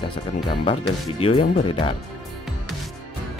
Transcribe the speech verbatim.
berdasarkan gambar dan video yang beredar.